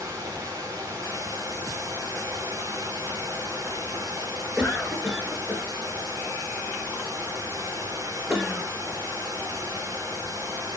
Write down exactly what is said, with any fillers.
(no speech)